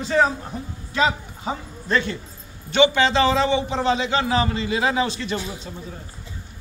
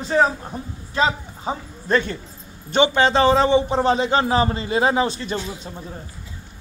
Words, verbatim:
से हम हम क्या हम देखिए जो पैदा हो रहा है वो ऊपर वाले का नाम नहीं ले रहा है, ना उसकी जरूरत समझ रहा है।